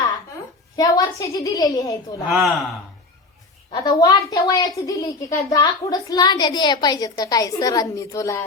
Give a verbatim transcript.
ह्या वर्षाची दिलेली आहे तुला. आता वाढत्या वयाची दिली की काय आकुडच लांड्या द्यायला पाहिजेत का काय सरांनी तुला.